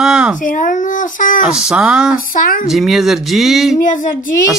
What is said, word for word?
Senhor nossa. Assan. Assan. Jimmy Azar G. Jimmy Azar G.